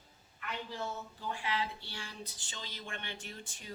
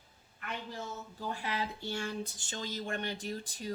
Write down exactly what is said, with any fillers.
I will go ahead and show you what I'm going to do to